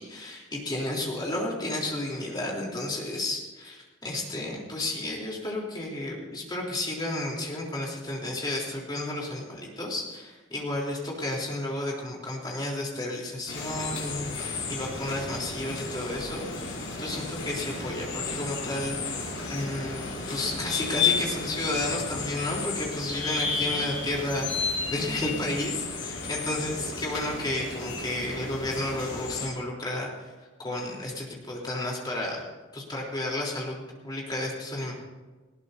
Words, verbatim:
y tienen su valor, tienen su dignidad, entonces, este, pues sí, yo espero que, espero que sigan, sigan con esta tendencia de estar cuidando a los animalitos. Igual esto que hacen luego de como campañas de esterilización y, y vacunas masivas y todo eso, yo siento que sí apoya, porque como tal, mm, pues casi casi que son ciudadanos también, ¿no? Porque pues viven aquí en la tierra del país. Entonces, qué bueno que como que el gobierno luego se involucra con este tipo de tanas para, pues para cuidar la salud pública de estos animales.